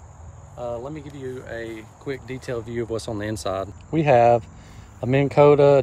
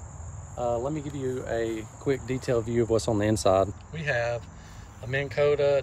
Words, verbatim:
Uh, let me give you a quick detailed view of what's on the inside. We have a Minn Kota